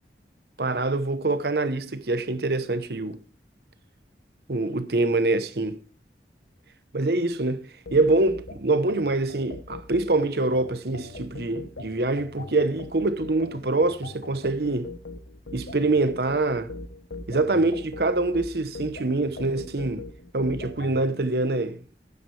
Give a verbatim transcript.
Parado, eu vou colocar na lista aqui. Achei interessante aí o, o, o tema, né? Assim. Mas é isso, né? E é bom, não é bom demais, assim, a- principalmente a Europa, assim, esse tipo de, de viagem, porque ali, como é tudo muito próximo, você consegue experimentar exatamente de cada um desses sentimentos, né? Assim, realmente a culinária italiana é